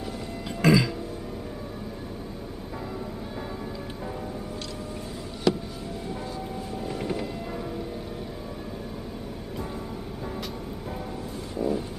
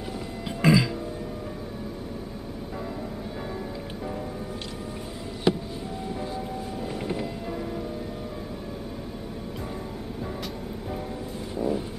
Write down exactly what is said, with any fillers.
(no speech)